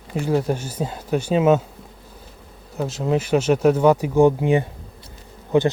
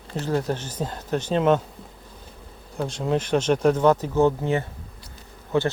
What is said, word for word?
źle też, jest, nie, też nie ma. Także myślę, że te dwa tygodnie, chociaż